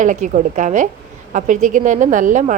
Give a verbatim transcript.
ഇളക്കി കൊടുക്കാമേ. അപ്പോഴത്തേക്കും തന്നെ നല്ല